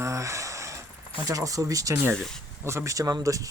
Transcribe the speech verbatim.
Chociaż osobiście nie wiem. Osobiście mam dość